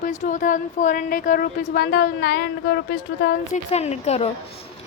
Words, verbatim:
rupees two thousand four hundred crore, rupees one thousand nine hundred crore, rupees two thousand six hundred crore.